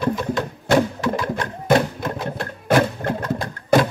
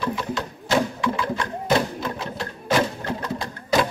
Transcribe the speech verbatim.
(no speech)